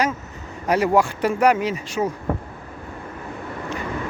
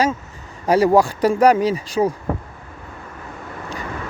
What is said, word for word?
Әлі уақытында мен шул